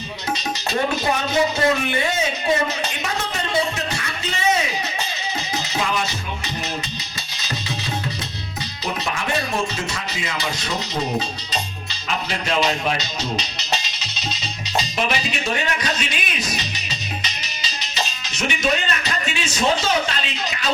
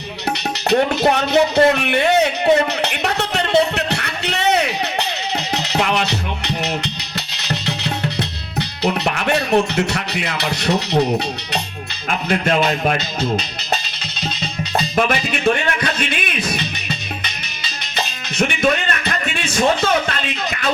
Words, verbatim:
কোন কর্ম করলে কোন ইবাদতের মধ্যে থাকলে পাওয়া সম্ভব, কোন ভাবের মধ্যে থাকলে আমার সম্ভব, আপনি দেওয়ায় বাধ্য। বাবা এটিকে ধরে রাখা জিনিস, যদি ধরে রাখা জিনিস হতো তাহলে